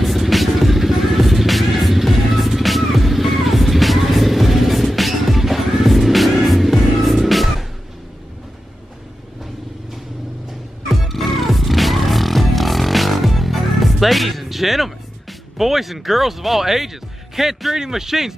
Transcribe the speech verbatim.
Ladies and gentlemen, boys and girls of all ages, Ken three D Machines